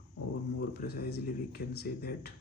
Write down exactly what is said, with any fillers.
or more precisely we can say that